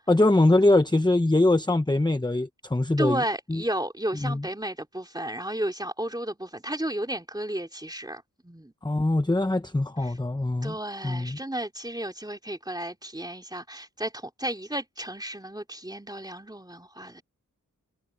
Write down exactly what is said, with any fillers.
啊，就是蒙特利尔其实也有像北美的城市的对，一有有像嗯。北美的部分，然后又有像欧洲的部分，它就有点割裂其实，嗯。哦，我觉得还挺好的，嗯，对，嗯。真的，其实有机会可以过来体验一下，在同在一个城市能够体验到两种文化的